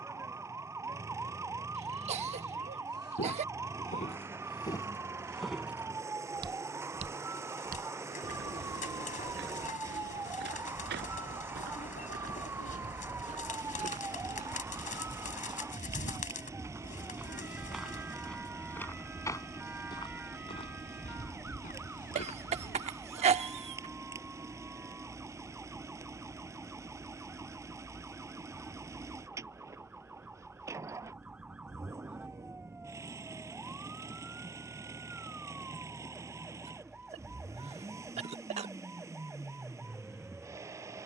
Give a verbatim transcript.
(no speech)